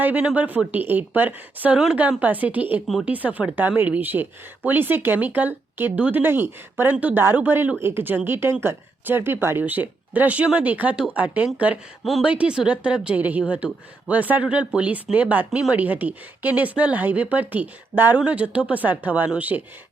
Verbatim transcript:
Highway number forty eight પર સરોણ ગામ પાસેથી એક મોટી સફળતા મેળવી છે। પોલીસે કેમિકલ કે દૂધ નહીં પરંતુ દારૂ ભરેલું એક જંગી ટેન્કર ઝડપી પાડ્યું છે। દ્રશ્યોમાં દેખાતું આ ટેન્કર મુંબઈથી સુરત તરફ જઈ રહ્યું હતું। વલસાડ રૂરલ પોલીસને બાતમી મળી હતી કે નેશનલ હાઈવે પરથી દારૂનો જથ્થો પસાર થવાનો છે,